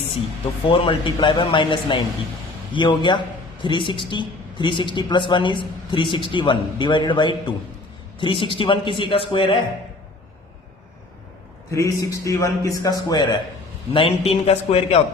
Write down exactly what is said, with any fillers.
सी, तो four multiply by minus ninety, ये हो गया three sixty, three sixty plus one is three sixty one divided by two. Three sixty one किसी का square है, three sixty one किसका square है, नाइनटीन का स्क्वायर क्या होता है